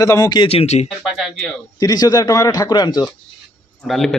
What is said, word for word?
तुमको किए चिन्ह तीस हजार टकर ठाकुर आनच डाली